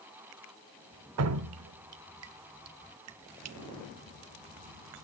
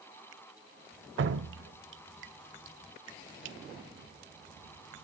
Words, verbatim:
(no speech)